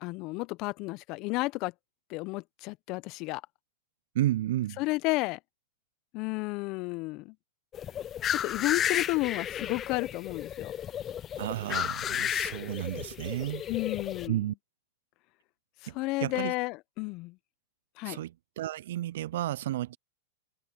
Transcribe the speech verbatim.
あの、元パートナーしかいないとかって思っちゃって、私が。うんうん。それで、うーん、ちょっと依存してる部分はすごくあると思うんですよ。ああ、そうなんですね。うーん。うん。それやっぱりでうん、はい。そういった意味では、その